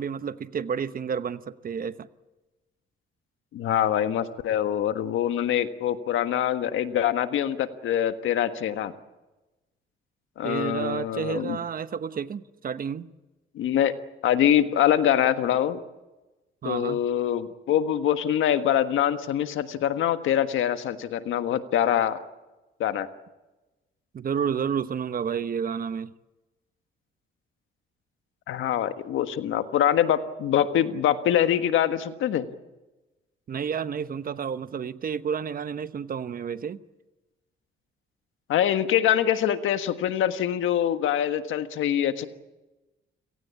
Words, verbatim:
भी मतलब कितने बड़े सिंगर बन सकते हैं ऐसा। हाँ भाई मस्त है वो। और वो उन्होंने एक वो पुराना एक गाना भी है उनका, ते- तेरा चेहरा। अ, तेरा चेहरा ऐसा कुछ है क्या स्टार्टिंग में? मैं अजीब अलग गाना है थोड़ा वो। तो हाँ हाँ। वो वो सुनना एक बार, अदनान समीर सर्च करना और तेरा चेहरा सर्च करना, बहुत प्यारा गाना है। जरूर जरूर सुनूंगा भाई ये गाना मैं। हाँ भाई वो सुनना। पुराने बाप, बापी बापी लहरी के गाने सुनते थे? नहीं यार नहीं सुनता था वो, मतलब इतने ही पुराने गाने नहीं सुनता हूँ मैं वैसे। अरे इनके गाने कैसे लगते हैं? सुखविंदर सिंह जो गाए थे चल छैया